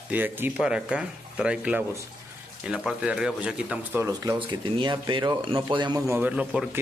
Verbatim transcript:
De aquí para acá trae clavos. En la parte de arriba pues ya quitamos todos los clavos que tenía, pero no podíamos moverlo porque